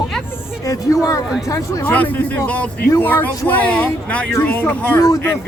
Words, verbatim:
If you are intentionally harming Justice people, you are trained law, not your to own subdue heart the